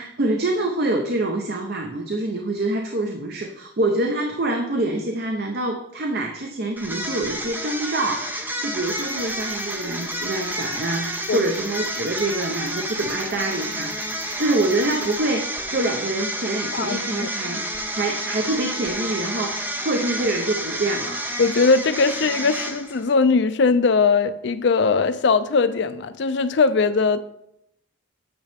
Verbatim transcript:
可是真的会有这种想法吗？就是你会觉得他出了什么事？我觉得他突然不联系他，难道他们俩之前可能就有一些征兆？就比如说他会发现这个男的有点烦啊，或者是他觉得这个男的不怎么爱搭理他，就是我觉得他不会就两个人前两天还还还特别甜蜜，然后过一天这个人就不见了。我觉得这个是一个狮子座女生的一个小特点吧，就是特别的